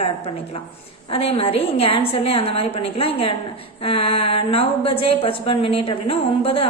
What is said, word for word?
Add பண்ணிக்கலாம். அதே மாதிரி இங்கே ஆன்சர்லேயும் அந்த மாதிரி பண்ணிக்கலாம். இங்கே நவ் பஜே பச்பன் மினிட் அப்படின்னா ஒன்பது